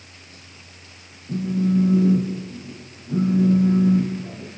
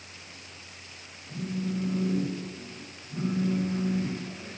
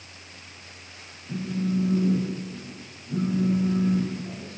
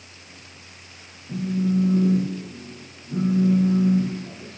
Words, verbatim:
(no speech)